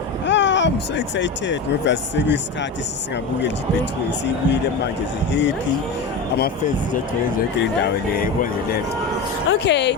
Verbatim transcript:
Ah, I'm so excited ngoba sekuyisikhathi sisingabukeli nje ibethu sibuyile manje si happy ama fans nje nje indawo le yabona le. Okay,